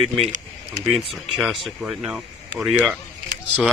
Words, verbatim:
Me, I'm being sarcastic right now. Or yeah. So